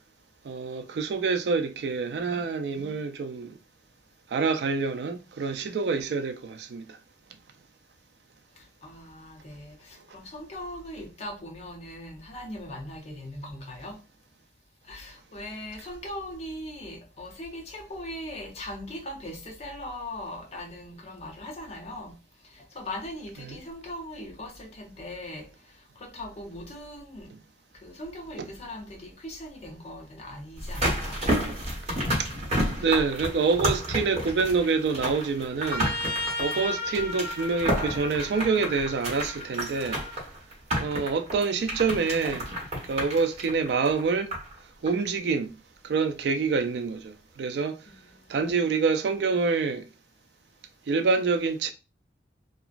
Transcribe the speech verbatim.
어, 그 속에서 이렇게 하나님을 좀 알아가려는 그런 시도가 있어야 될 것 같습니다. 아, 네. 그럼 성경을 읽다 보면은 하나님을 만나게 되는 건가요? 왜 성경이 어, 세계 최고의 장기간 베스트셀러라는 그런 말을 하잖아요. 그래서 많은 이들이 네. 성경을 읽었을 텐데 그렇다고 모든 그 성경을 읽은 사람들이 크리스천이 된 거는 아니지 않나요? 네, 그러니까 어거스틴의 고백록에도 나오지만은 어거스틴도 분명히 그 전에 성경에 대해서 알았을 텐데 어, 어떤 시점에 그 어거스틴의 마음을 움직인 그런 계기가 있는 거죠. 그래서 단지 우리가 성경을 일반적인